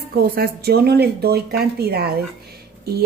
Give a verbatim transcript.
cosas yo no les doy cantidades y